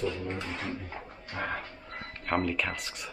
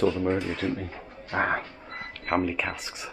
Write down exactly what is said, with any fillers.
Doesn't matter, didn't he? Ah, family casks.